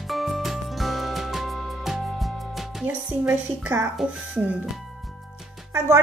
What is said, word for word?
E assim vai ficar o fundo. Agora,